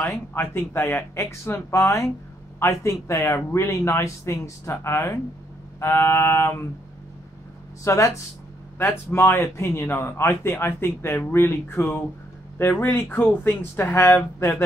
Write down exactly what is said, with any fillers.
I think they are excellent buying. I think they are really nice things to own. Um, so that's that's my opinion on it. I think I think they're really cool. They're really cool things to have. They're, they're